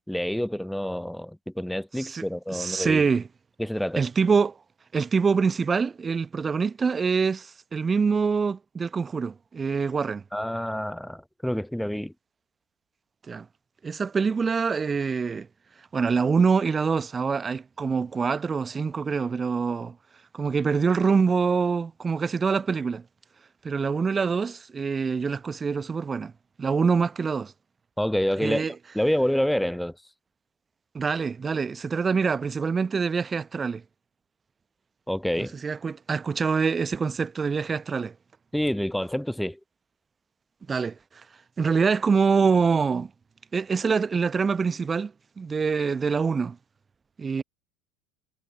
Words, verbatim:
leído, pero no, tipo Netflix, Sí, pero no, no lo he visto. sí. ¿De qué se trata? El tipo, el tipo principal, el protagonista, es el mismo del Conjuro, eh, Warren. Ah, creo que sí la vi. Ya. Esa película, eh, bueno, la uno y la dos ahora hay como cuatro o cinco creo, pero como que perdió el rumbo como casi todas las películas. Pero la uno y la dos eh, yo las considero súper buenas. La uno más que la dos. Ok, ok, la, Eh, la voy a volver a ver entonces. dale, dale. Se trata, mira, principalmente de viajes astrales. Ok. No sé si has, escu- has escuchado e- ese concepto de viajes astrales. Sí, del concepto sí. Dale. En realidad es como... e- Esa es la, la trama principal de, de la uno.